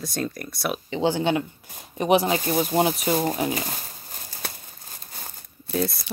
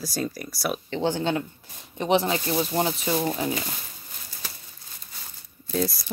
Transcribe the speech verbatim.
the same thing. So it wasn't gonna, it wasn't like it was one or two, and you know, this